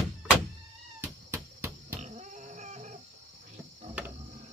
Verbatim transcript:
(no speech)